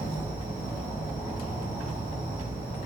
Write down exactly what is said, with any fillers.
(no speech)